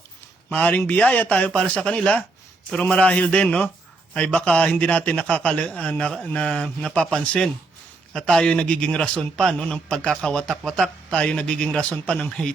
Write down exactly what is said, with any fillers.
Maaring biyaya tayo para sa kanila, pero marahil din, no, ay baka hindi natin nakakala, uh, na, na, napapansin. At tayo nagiging rason pa, no, ng pagkakawatak-watak, tayo nagiging rason pa ng hate.